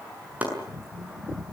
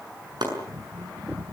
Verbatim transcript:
(no speech)